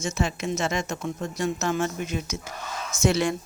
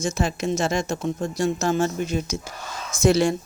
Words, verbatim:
যে থাকেন যারা এতক্ষণ পর্যন্ত আমার ভিডিওটি ছিলেন